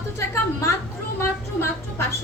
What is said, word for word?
কত টাকা? মাত্র মাত্র মাত্র পাঁচশো